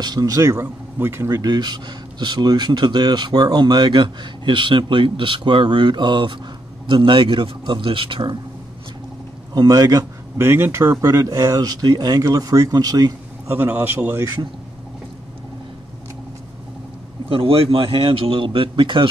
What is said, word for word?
less than zero. We can reduce the solution to this, where omega is simply the square root of the negative of this term. Omega being interpreted as the angular frequency of an oscillation. I'm going to wave my hands a little bit because